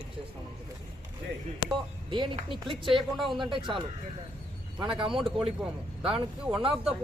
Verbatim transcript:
దేనికి క్లిక్ చేయకుండా ఉందంటే చాలు మనకు అమౌంట్ కోల్పోము. దానికి వన్ ఆఫ్ ద